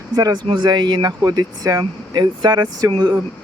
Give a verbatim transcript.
Зараз в музеї знаходиться, зараз в цьому